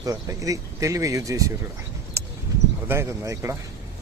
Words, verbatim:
ఇది తెలివి యూజ్ చేసారు. అర్థమవుతుందా ఇక్కడ?